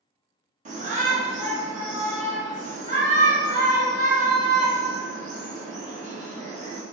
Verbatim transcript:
(no speech)